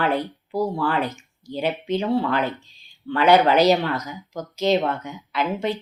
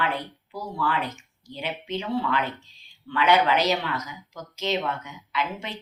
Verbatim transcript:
மாலை பூ மாலை இறப்பிலும் மாலை மலர் வளையமாக பொக்கேவாக அன்பை